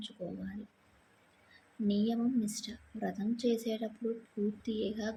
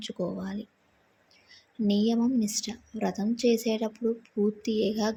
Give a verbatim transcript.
ఉంచుకోవాలి. నియమం నిష్ట. వ్రతం చేసేటప్పుడు పూర్తిగా